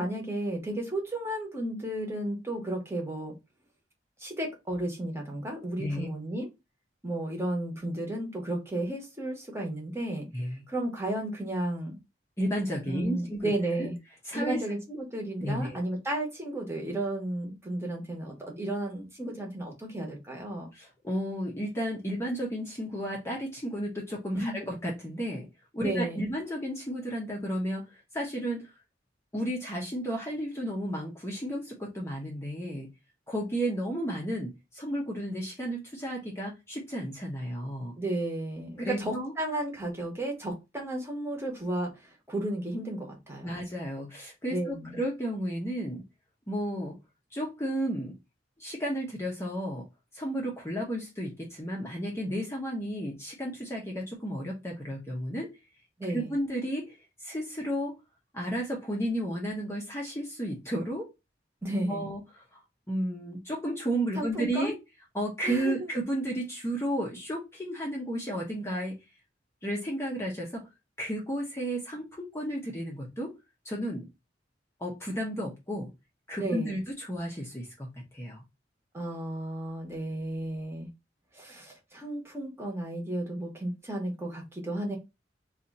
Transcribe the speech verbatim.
만약에 되게 소중한 분들은 또 그렇게 뭐 시댁 어르신이라든가 우리 네. 부모님 뭐 이런 분들은 또 그렇게 했을 수가 있는데 예. 그럼 과연 그냥 일반적인 음 친구들 네네. 사회적 일반적인 친구들이나 네네. 아니면 딸 친구들 이런 분들한테는 어떠 이런 친구들한테는 어떻게 해야 될까요? 어 일단 일반적인 친구와 딸의 친구는 또 쪼끔 다른 것 같은데 우리가 네. 일반적인 친구들 한다 그러면 사실은 우리 자신도 할 일도 너무 많고 신경 쓸 것도 많은데 거기에 너무 많은 선물 고르는 데 시간을 투자하기가 쉽지 않잖아요. 네. 그러니까 그래서 적당한 가격에 적당한 선물을 구하 고르는 게 힘든 것 같아요. 맞아요. 그래서 네. 그럴 경우에는 뭐 쪼끔 시간을 들여서 선물을 골라 볼 수도 있겠지만 만약에 내 상황이 시간 투자하기가 쪼끔 어렵다 그럴 경우는 네. 그분들이 스스로 알아서 본인이 원하는 걸 사실 수 있도록 네. 어 음 쪼끔 좋은 상품권? 물건들이 어 그 그분들이 주로 쇼핑하는 곳이 어딘가에 를 생각을 하셔서 그곳에 상품권을 드리는 것도 저는 어 부담도 없고 네. 그분들도 좋아하실 수 있을 것 같아요. 아 네. 상품권 아이디어도 뭐 괜찮을 것 같기도 하네.